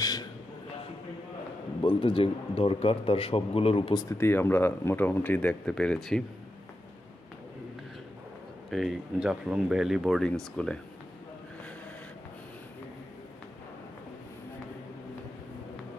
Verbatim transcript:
বলতে যে দরকার তার সবগুলোর উপস্থিতি আমরা মোটামুটি দেখতে পেরেছি এই জাফলং ভ্যালি বোর্ডিং স্কুলে।